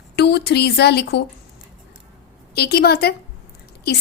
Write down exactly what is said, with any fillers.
To three ज़ा लिखो, एक ही बात है।